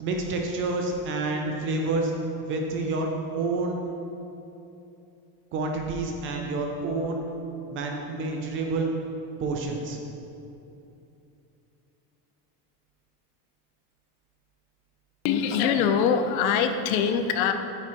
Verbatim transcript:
Mix textures and flavors with your own quantities and your own manageable portions. You know, I think